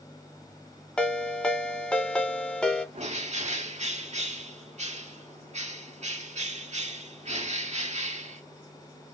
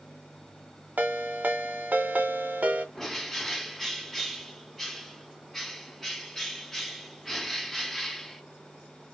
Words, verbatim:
(no speech)